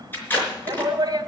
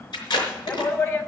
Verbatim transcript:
(no speech)